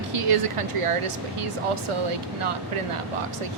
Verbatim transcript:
He is a country artist, but he's also like not put in that box. Like